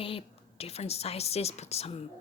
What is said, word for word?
different sizes, put some